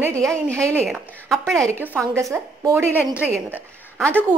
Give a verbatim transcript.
ചെയ്യുക, ഇൻഹെയിൽ ചെയ്യണം. അപ്പോഴായിരിക്കും ഫംഗസ് ബോഡിയിൽ എൻ്റർ ചെയ്യുന്നത്. അതുകൂടാതെ